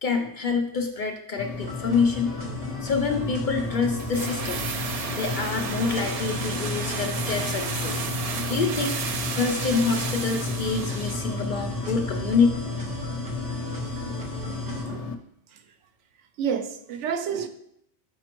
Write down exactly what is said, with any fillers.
can help to spread correct information. So when people trust the system, they are more likely to use healthcare services. Do you think trust in hospitals is missing among poor communities? Yes, trust is